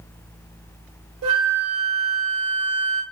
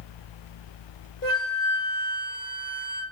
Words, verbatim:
(no speech)